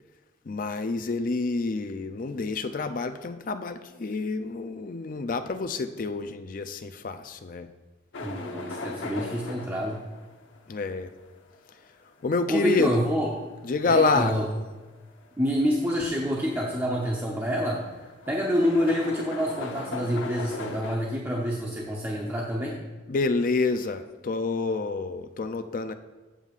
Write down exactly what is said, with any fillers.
Mas ele não deixa o trabalho, porque é um trabalho que não, não dá para você ter hoje em dia assim fácil, né? É bem difícil entrar, né? É. Ô meu Ô, querido, Victor, vou... diga lá. Minha, minha esposa chegou aqui, cara, precisa dar uma atenção para ela. Pega meu número aí, eu vou te mandar os contatos das empresas que eu trabalho aqui para ver se você consegue entrar também. Beleza, tô, tô anotando.